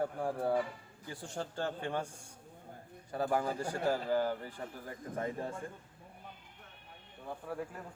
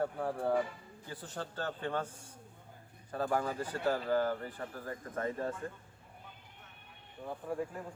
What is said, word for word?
আপনার কিছু শার্টটা ফেমাস সারা বাংলাদেশে, তার এই শার্টের একটা চাহিদা আছে। তো আপনারা দেখলে